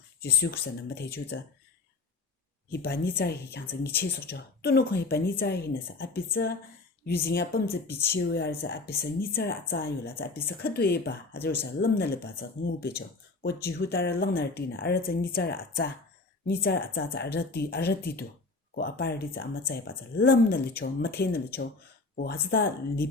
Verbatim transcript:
Jisukusa number teacher. Hibaniza he can't in Chisojo. Do no con Hibaniza in as a pizza using a bum the bichu as a pizza nita at Zayula, a pizza catueba, as there was a lumnalibata, mubicho, what Jihutara Lunardina, Arata Nita at Za, Nita at Zata Arati Aratido, go a paradise amatai, but a lumnalicho, matenalicho, or has that